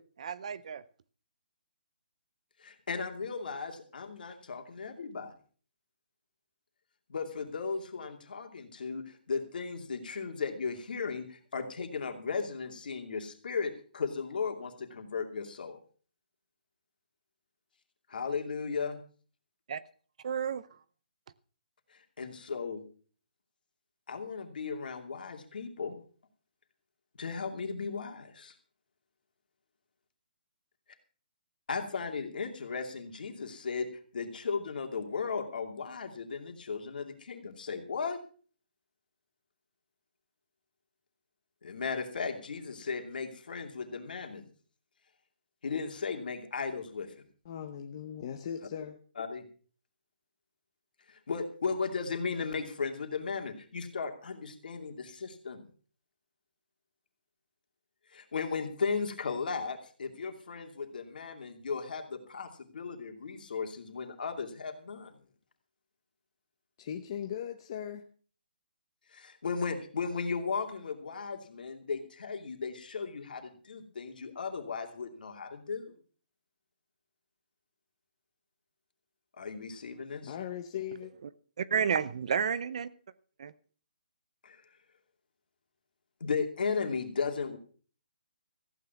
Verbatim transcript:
Add later. And I realize I'm not talking to everybody. But for those who I'm talking to, the things, the truths that you're hearing are taking up residency in your spirit because the Lord wants to convert your soul. Hallelujah. That's true. And so I want to be around wise people to help me to be wise. I find it interesting. Jesus said the children of the world are wiser than the children of the kingdom. Say what? As a matter of fact, Jesus said make friends with the mammon. He didn't say make idols with him. Hallelujah. That's it, sir. What, what, what does it mean to make friends with the mammon? You start understanding the system. When, when things collapse, if you're friends with the mammon, you'll have the possibility of resources when others have none. Teaching good, sir. When, when, when, when you're walking with wise men, they tell you, they show you how to do things you otherwise wouldn't know how to do. Are you receiving this? I receive it. Learning, learning, and learning. The enemy doesn't